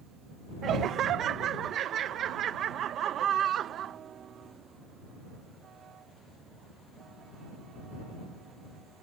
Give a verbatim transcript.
(no speech)